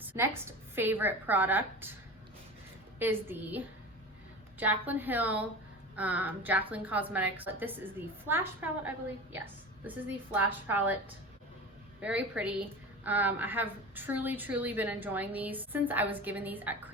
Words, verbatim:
Next favorite product is the Jaclyn Hill um, Jaclyn Cosmetics. This is the Flash palette, I believe. Yes, this is the Flash palette. Very pretty. Um, I have truly, truly been enjoying these since I was given these at Christmas.